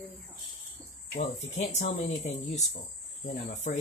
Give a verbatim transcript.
Well, if you can't tell me anything useful, then I'm afraid